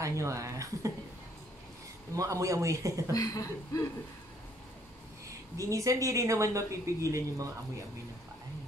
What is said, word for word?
Ano ah. Mga amoy-amoy. Di minsan di rin naman mapipigilan yung mga amoy-amoy na paa.